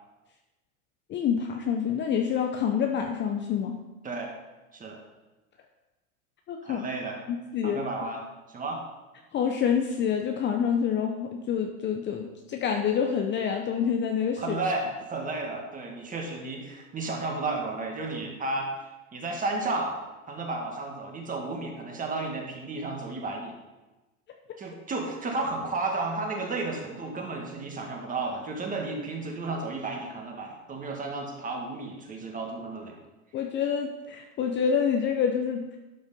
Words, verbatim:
硬爬上去，那你是要扛着板上去吗？对，是的，很累的，扛着板滑，什么？好神奇，就扛上去，然后就就就这感觉就很累啊，冬天在那个雪地。很累，很累的。对你确实你，你想象不到有多累。就是你他你在山上扛着板往上走，你走五米可能相当于你在平地上走一百米，就就就它很夸张，它那个累的程度根本是你想象不到的。就真的你平时路上走一百米扛着板都没有山上只爬五米垂直高度那么累。我觉得，我觉得你这个就是